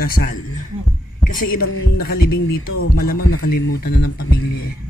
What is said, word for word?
Kasal. Kasi ibang nakalibing dito, malamang nakalimutan na ng pamilya eh.